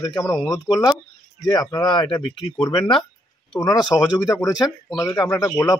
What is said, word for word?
তাদেরকে আমরা অনুরোধ করলাম যে আপনারা এটা বিক্রি করবেন না, তো ওনারা সহযোগিতা করেছেন। ওনাদেরকে আমরা একটা গোলাপ